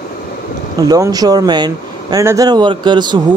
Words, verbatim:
longshoremen and other workers who